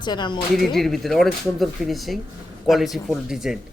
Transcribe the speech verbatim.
চেনার মধ্যে থ্রি ডির ভিতরে অনেক সুন্দর ফিনিশিং, কোয়ালিটি ফুল ডিজাইন।